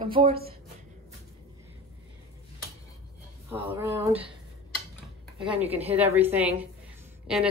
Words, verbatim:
and forth, all around. Again, you can hit everything.